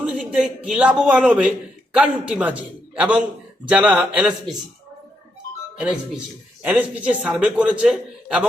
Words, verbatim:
দিক থেকে কি লাভবান হবে কান্ট্রি মার্জিন এবং যারা এনএসপিসি এনএসপিসি এনএসপিসি সার্ভে করেছে এবং